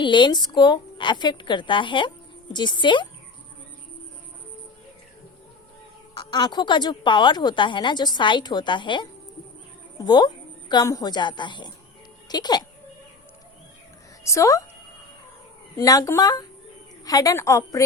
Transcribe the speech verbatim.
Lens को affect करता है, जिससे आंखों का जो पावर होता है ना, जो साइट होता है, वो कम हो जाता है। ठीक है। सो नगमा had an operation